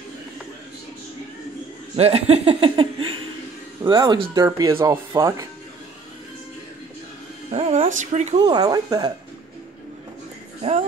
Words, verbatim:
That looks derpy as all fuck. Oh, that's pretty cool. I like that. Yeah.